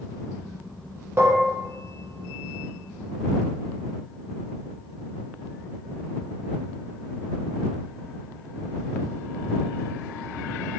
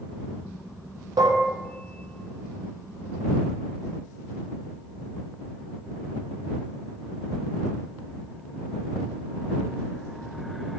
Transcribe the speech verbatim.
(no speech)